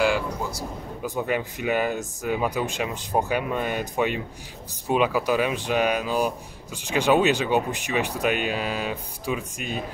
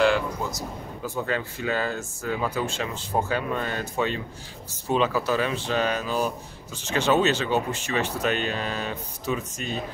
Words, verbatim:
W Płocku. Rozmawiałem chwilę z Mateuszem Szwochem, twoim współlokatorem, że no, troszeczkę żałuję, że go opuściłeś tutaj w Turcji.